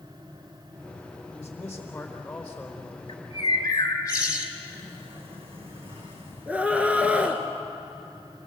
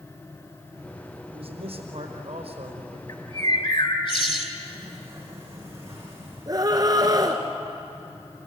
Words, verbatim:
There's this apartment also.